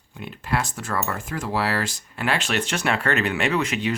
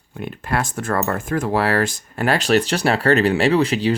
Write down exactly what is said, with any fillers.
We need to pass the drawbar through the wires, and actually it's just now occurred to me that maybe we should use